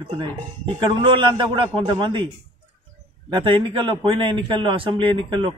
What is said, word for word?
ఇక్కడ ఉన్న వాళ్ళంతా కూడా కొంతమంది గత ఎన్నికల్లో పోయిన ఎన్నికల్లో అసెంబ్లీ ఎన్నికల్లో